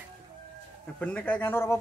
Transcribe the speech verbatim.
Bener kayak nganur apa